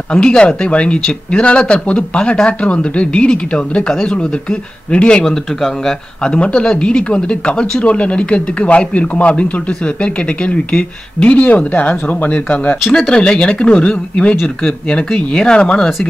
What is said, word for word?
அங்கீகாரத்தை வழங்கிச்சு. இதனால தற்போது பல டைரக்டர் வந்துட்டு டிடி கிட்ட வந்துட்டு கதை சொல்வதற்கு ரெடியாகி வந்துட்டு இருக்காங்க. அது மட்டும் இல்ல, டிடிக்கு வந்துட்டு கவர்ச்சி ரோல்ல நடிக்கிறதுக்கு வாய்ப்பு இருக்குமா அப்படின்னு சொல்லிட்டு சில பேர் கேட்ட கேள்விக்கு டிடியே வந்துட்டு ஆன்சரும் பண்ணியிருக்காங்க. சின்ன திரையில எனக்குன்னு ஒரு இமேஜ் இருக்கு, எனக்கு ஏராளமான ரசிகர்